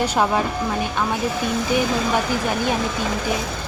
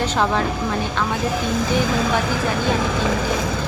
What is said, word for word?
সবার মানে আমাদের তিনটে মোমবাতি জ্বালিয়ে আমি তিনটে